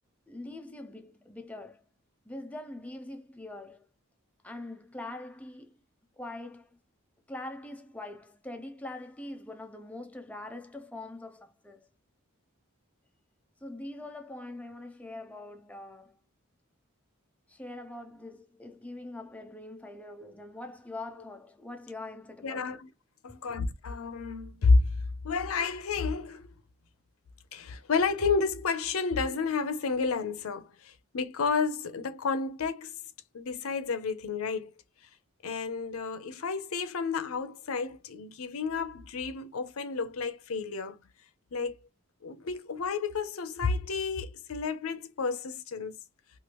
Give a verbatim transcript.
leaves you bit- bitter, wisdom leaves you clear, and clarity, quiet. Clarity is quiet. Steady clarity is one of the most rarest forms of success. So these are the points I want to share about. Uh, share about this is giving up a dream failure of wisdom. What's your thought? What's your insight about Yeah, it? of course. Um, well, I think, well, I think this question doesn't have a single answer because the context decides everything, right? And uh, if I say from the outside, giving up dream often look like failure. Like, be- why? Because society celebrates persistence.